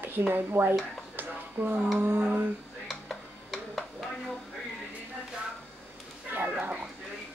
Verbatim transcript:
You know, wait. One. Yellow.